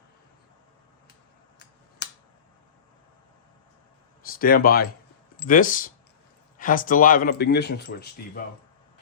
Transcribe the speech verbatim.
Stand by. This has to liven up the ignition switch, Steve-O.